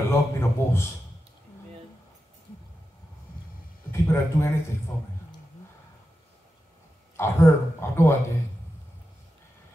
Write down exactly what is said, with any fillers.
that love me the most. Amen. The people that do anything for me. I heard them. I know I did.